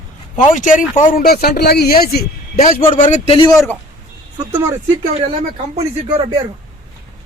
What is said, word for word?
Power steering, power window, centre lock, AC, dashboard பாருங்க தெளிவாக இருக்கும். சுத்தமாக இருக்கும். சீட் கவர் எல்லாமே கம்பெனி சீட் கவர் அப்படியே இருக்கும்.